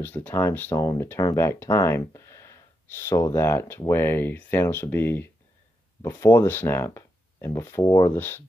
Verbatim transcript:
Use the time stone to turn back time so that way Thanos would be before the snap and before this